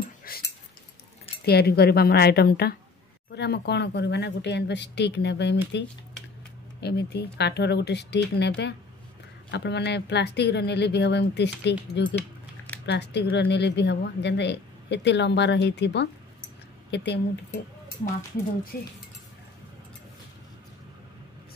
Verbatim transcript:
तैयारी करबा हमर आइटमटा पूरा हम कोन करबा ना गुटे एन स्टिक नेबे एमिति एमिति काठर गुटे स्टिक नेबे आपण माने प्लास्टिक रो नेले भी हबो एमिति स्टिक जो कि प्लास्टिक रो नेले भी हबो जेंदा एते लंबा रही थिबो केते मुट के मापी दउछि